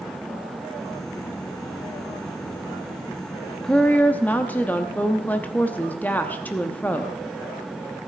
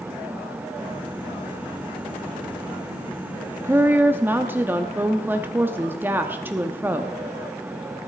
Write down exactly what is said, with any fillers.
Couriers mounted on foam-flecked horses dashed to and fro.